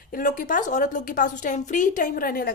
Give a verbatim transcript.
इन लोग के पास, औरत लोग के पास उस टाइम फ्री टाइम रहने लगा